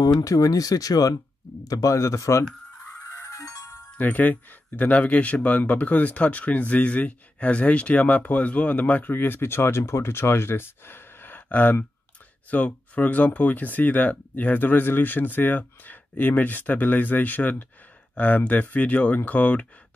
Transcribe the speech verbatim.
When you switch it on, the buttons at the front, okay, the navigation button, but because it's touchscreen, it's easy. It has H D M I port as well, and the micro U S B charging port to charge this. Um, so, for example, we can see that it has the resolutions here, image stabilization, um, the video encode,